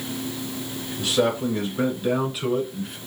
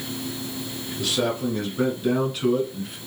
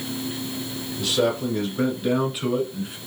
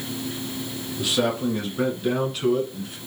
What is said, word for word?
The sapling is bent down to it and